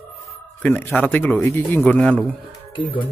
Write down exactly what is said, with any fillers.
Tapi nek syarat iku lho, iki iki nggon ngono. Iki nggon